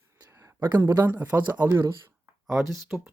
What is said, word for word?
Bakın buradan fazla alıyoruz. Acil stop